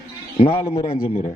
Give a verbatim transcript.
நாலு முறை அஞ்சு முறை